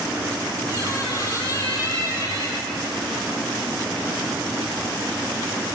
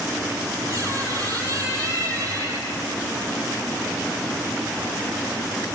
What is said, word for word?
(no speech)